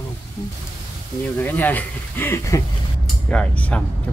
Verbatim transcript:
Nhiều rồi cả nhà. Rồi xong.